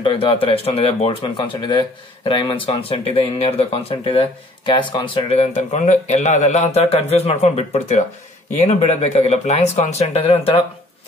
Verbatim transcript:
ಆತರ ಎಷ್ಟೊಂದಿದೆ, ಬೋಲ್ಟ್ಸ್ಮನ್ ಕಾನ್ಸ್ಟೆಂಟ್ ಇದೆ, ರೈಮನ್ಸ್ ಕಾನ್ಸ್ಟೆಂಟ್ ಇದೆ, ಇನ್ನರ್ದ ಕಾನ್ಸ್ಟೆಂಟ್ ಇದೆ, ಕ್ಯಾಸ್ ಕಾನ್ಸ್ಟೆಂಟ್ ಇದೆ ಅಂತ ಅನ್ಕೊಂಡು ಎಲ್ಲ ಅದೆಲ್ಲ ಒಂಥರ ಕನ್ಫ್ಯೂಸ್ ಮಾಡ್ಕೊಂಡು ಬಿಟ್ಬಿಡ್ತೀರಾ. ಏನು ಬಿಡೋದ್ ಬೇಕಾಗಿಲ್ಲ. ಪ್ಲಾಂಕ್ಸ್ ಕಾನ್ಸ್ಟೆಂಟ್ ಅಂದ್ರೆ ಒಂಥರ